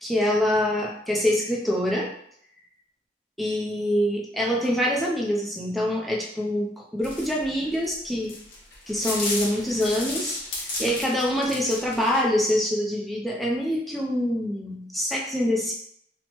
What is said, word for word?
que ela quer ser escritora e ela tem várias amigas, assim. Então, é tipo um grupo de amigas que, que são amigas há muitos anos. E aí cada uma tem seu trabalho, seu estilo de vida. É meio que um Sex and the City